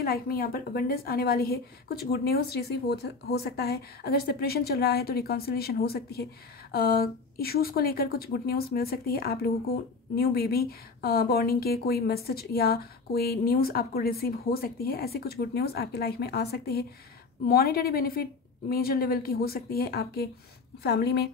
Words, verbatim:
Life में यहाँ पर अबंडेंस आने वाली है, कुछ गुड न्यूज़ रिसीव हो हो सकता है। अगर सेपरेशन चल रहा है तो रिकॉन्सिलिएशन हो सकती है। इश्यूज़ को लेकर कुछ गुड न्यूज़ मिल सकती है। आप लोगों को न्यू बेबी बॉर्निंग के कोई मैसेज या कोई न्यूज़ आपको रिसीव हो सकती है। ऐसे कुछ गुड न्यूज़ आपके लाइफ में आ सकते हैं। मॉनेटरी बेनिफिट मेजर लेवल की हो सकती है आपके फैमिली में।